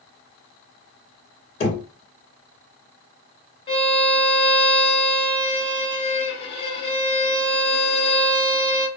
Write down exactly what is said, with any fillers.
(no speech)